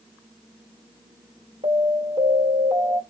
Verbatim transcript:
(no speech)